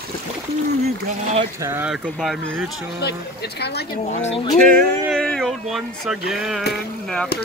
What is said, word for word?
He got tackled by Mitchell. Like, it's kind of like in boxing. K O'd once again after